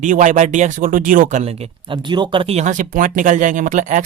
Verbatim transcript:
D Y by D x equal to zero कर लेंगे। अब जीरो करके यहाँ से पॉइंट निकल जाएंगे, मतलब x